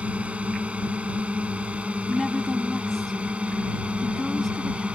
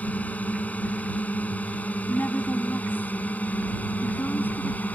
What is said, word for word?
Nevertheless,